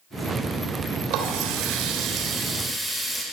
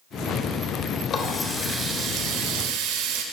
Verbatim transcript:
(no speech)